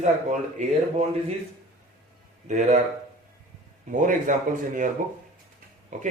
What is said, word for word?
are called airborne disease. There are more examples in your book.